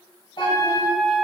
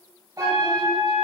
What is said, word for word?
(no speech)